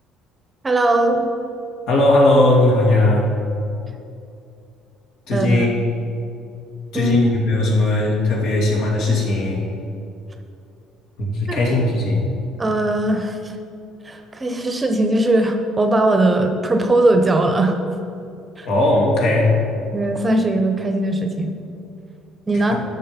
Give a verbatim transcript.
Hello，h e l l o h e l l o 你好呀。最近嗯最近有没嗯，有什么特别喜欢的事情？嗯，很开心的事情？呃，看一件事情就是我把我的 proposal 交了，哦，OK。这个算是一个开心的事情。你呢？